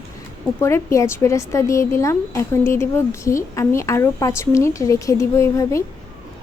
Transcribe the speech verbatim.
উপরে পেঁয়াজ বেরেস্তা দিয়ে দিলাম। এখন দিয়ে দিব ঘি। আমি আরও পাঁচ মিনিট রেখে দিব এইভাবেই।